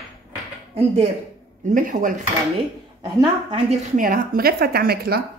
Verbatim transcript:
ندير الملح والخرامي. هنا عندي الخميره مغرفه تاع ماكله